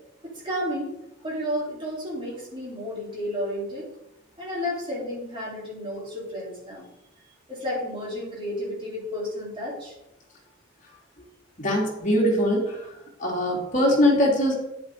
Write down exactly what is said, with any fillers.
It's calming, but it al- it also makes me more detail oriented, and I love sending handwritten notes to friends now. It's like merging creativity with personal touch. That's beautiful. Uh, personal touches